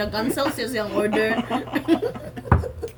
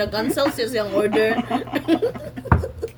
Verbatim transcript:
Nag-cancel siya siyang order.